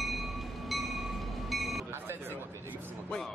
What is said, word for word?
I said single digits. Wait,